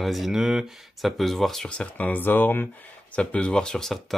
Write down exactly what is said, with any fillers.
résineux, ça peut se voir sur certains ormes, ça peut se voir sur certains